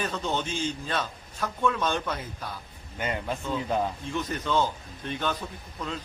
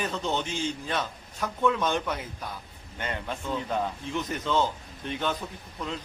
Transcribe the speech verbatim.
에서도 어디 있느냐? 산골 마을방에 있다. 네, 맞습니다. 이곳에서 저희가 소비 쿠폰을